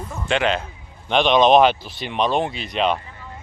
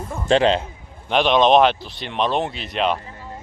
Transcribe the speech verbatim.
tere! nädalavahetus siin Malongis ja